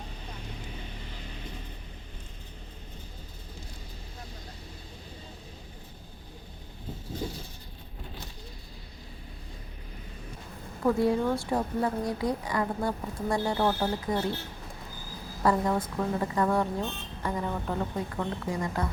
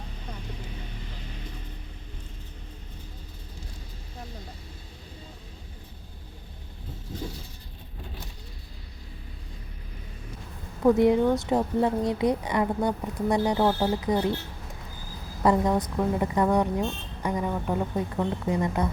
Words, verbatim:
പുതിയൊരു സ്റ്റോപ്പിൽ ഇറങ്ങിയിട്ട് അവിടെ നിന്ന് അപ്പുറത്തുനിന്ന് തന്നെ ഒരു ഓട്ടോയിൽ കയറി പനങ്കാവ് സ്കൂളിൻ്റെ എടുക്കാമെന്ന് പറഞ്ഞു. അങ്ങനെ ഓട്ടോയിൽ പോയിക്കൊണ്ടിരിക്കുകയാണ് കേട്ടോ.